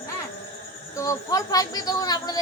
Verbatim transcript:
হ্যাঁ, তো ফল থাকবে তখন আপনাদের